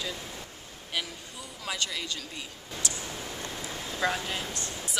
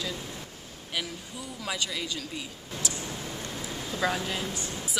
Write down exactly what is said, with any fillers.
And who might your agent be? LeBron James. So